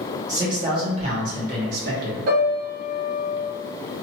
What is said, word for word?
Six thousand pounds had been expected.